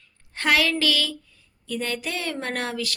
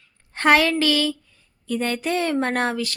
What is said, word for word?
Hi అండి. ఇదైతే మన విశా